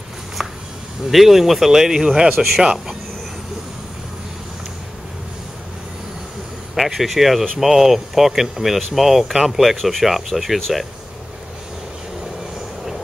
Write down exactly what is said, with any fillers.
I'm dealing with a lady who has a shop. Actually, she has a small parking, I mean a small complex of shops, I should say.